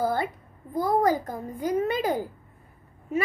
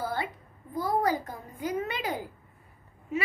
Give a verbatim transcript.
But vowel comes in middle.